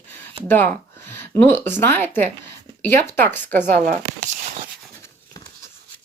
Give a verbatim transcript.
Да. Ну, знаєте, я б так сказала,